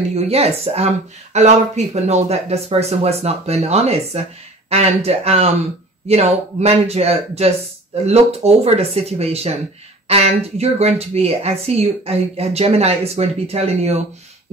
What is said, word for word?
you, yes, um, a lot of people know that this person was not being honest. And, um, you know, manager just looked over the situation, and you're going to be, I see you, a, a Gemini is going to be telling you,